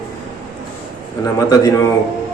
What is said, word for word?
અને માતાજીનો